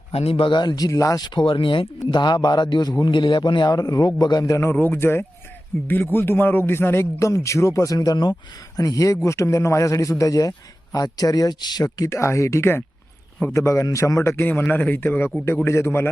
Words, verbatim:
आणि बघा जी लास्ट फवारणी आहे दहा बारा दिवस होऊन गेलेले आहे, पण यावर रोग बघा मित्रांनो, रोग जो आहे बिलकुल तुम्हाला रोग दिसणार एकदम झिरो पर्सेंट मित्रांनो. आणि हे गोष्ट मित्रांनो माझ्यासाठी सुद्धा जे आहे आश्चर्यचकित आहे. ठीक आहे, फक्त बघा शंभर टक्के म्हणणार आहे इथे बघा कुठे कुठे जे तुम्हाला